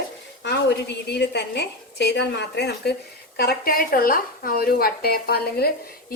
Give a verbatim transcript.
ആ ഒരു രീതിയിൽ തന്നെ ചെയ്താൽ മാത്രമേ നമുക്ക് കറക്റ്റായിട്ടുള്ള ആ ഒരു വട്ടയപ്പം അല്ലെങ്കിൽ